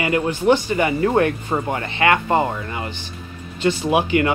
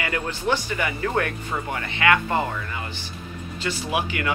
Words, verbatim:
and it was listed on Newegg for about a half hour, and I was just lucky enough